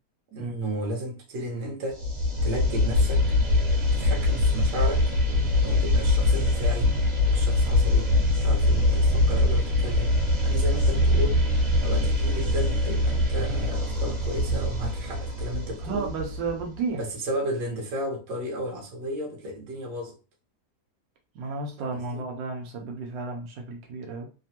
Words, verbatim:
إنه لازم تبتدي إن أنت تلكِّن نَفْسك، تتحكّم في مشاعرك، وما تبقاش شخص اندفاعي، مش شخص عصبي، تعرف إن أنت تفكّر قبل ما تتكلّم. لإن زي ما أنت بتقول أوقات كتير جدًا بيبقى أنت أفكارك كويسة ومعاك الحق في الكلام اللي أنت آه، بتقوله، بس بتضيع. بس بسبب الاندفاع والطريقة والعصبية بتلاقي الدنيا باظت. ما أنا يا اسطى فاهم قصدي؟ الموضوع ده مسبب لي فعلًا مشاكل كبيرة أوي.